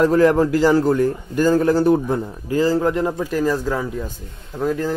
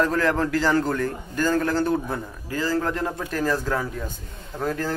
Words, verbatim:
এগুলি এবং ডিজাইনগুলি ডিজাইনগুলো কিন্তু উঠবে না, ডিজাইনগুলোর জন্য আপনার টেন ইয়ার্স গ্যারান্টি আছে এবং